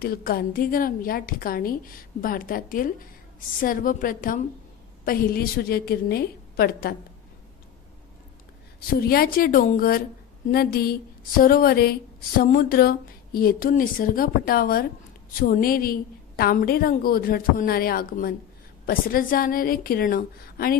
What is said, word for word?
तील गांधीग्राम या ठिकाणी भारतातील सर्वप्रथम पहिली सूर्यकिरणे पडतात. सूर्याचे डोंगर, नदी, सरोवरे, समुद्र येथून निसर्गपटावर सोनेरी तांबडे रंग उधळत होणारे आगमन, पसरत जाणारे किरण आणि